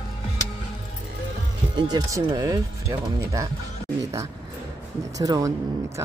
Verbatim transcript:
이제 침을 부려봅니다. 이제 들어오니까